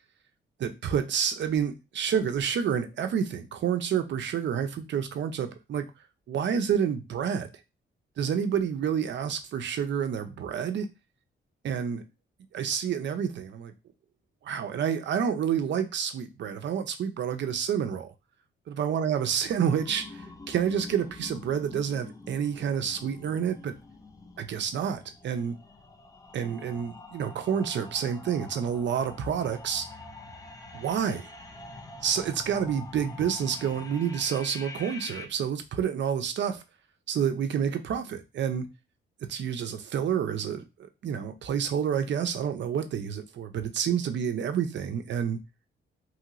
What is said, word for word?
that puts, I mean, sugar, there's sugar in everything, corn syrup or sugar, high fructose corn syrup. Like, why is it in bread? Does anybody really ask for sugar in their bread? And I see it in everything. I'm like, wow. And I, I don't really like sweet bread. If I want sweet bread, I'll get a cinnamon roll. But if I want to have a sandwich, can I just get a piece of bread that doesn't have any kind of sweetener in it? But I guess not. And, and, and, you know, corn syrup, same thing. It's in a lot of products. Why? So it's got to be big business going, we need to sell some more corn syrup. So let's put it in all the stuff so that we can make a profit. And it's used as a filler or as a, you know, a placeholder, I guess. I don't know what they use it for, but it seems to be in everything. And